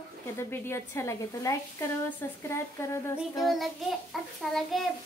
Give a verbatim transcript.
कि तो वीडियो अच्छा लगे तो लाइक करो, सब्सक्राइब करो दोस्तों। वीडियो लगे अच्छा लगे